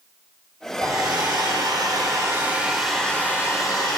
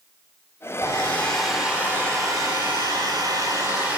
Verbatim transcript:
(no speech)